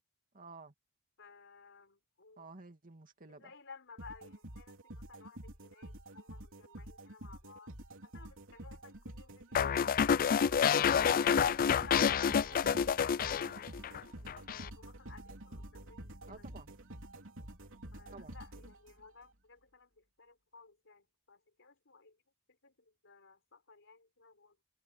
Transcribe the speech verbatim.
اه ف اه، هي دي المشكلة بقى. وتلاقي لما بقى يعني تلاقي نفسك مثلا لوحدك هناك هما متجمعين كده مع بعض، حتى لو بتتكلموا مثلا كل يوم فيديو كول ولا حاجة، تبقوا مثلا قاعدين قدامين اه كده. طبعا. طبعا. فلا يعني الموضوع بجد فعلا بيختلف خالص يعني، فعشان كده مش مؤيدين فكرة السفر يعني كده برضه.